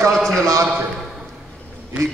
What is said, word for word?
కావాల్సిన ఆర్కే